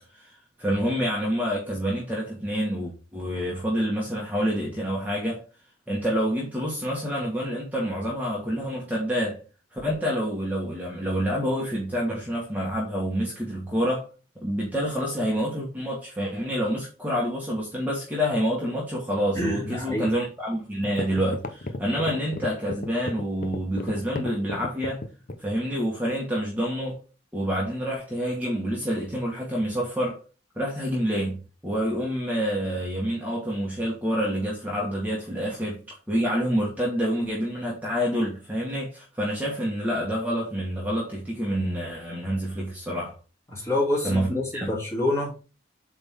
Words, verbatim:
فالمهم يعني هما كسبانين تلاتة اتنين و- وفاضل مثلا حوالي دقيقتين او حاجه. انت لو جيت تبص مثلا اجوان الانتر معظمها كلها مرتدات، فانت لو لو لو اللعيبه وقفت بتاع برشلونه في ملعبها ومسكت الكوره، بالتالي خلاص هيموتوا الماتش، فاهمني؟ لو مسك الكوره قعدوا يبصوا بصتين بس كده هيموتوا الماتش وخلاص ده وكسبوا، كان حقيقي. زمان بيلعبوا في النهائي دلوقتي. انما ان انت كسبان وكسبان بال- بالعافيه، فاهمني؟ وفريق انت مش ضامنه، وبعدين رايح تهاجم ولسه دقيقتين والحكم يصفر، رايح تهاجم ليه؟ ويقوم آه، يمين قاطم وشايل الكوره اللي جت في العارضه ديت في الاخر، ويجي عليهم مرتده ويقوموا جايبين منها التعادل، فاهمني؟ فانا شايف ان لا، ده غلط، من غلط تكتيكي من آه، من هانز فليك الصراحه. اصل هو بص، كان انت المفروض. بص برشلونة